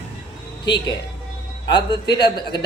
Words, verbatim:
ठीक है, अब फिर अब